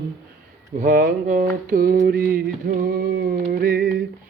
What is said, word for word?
ভাঙা তরি ধরে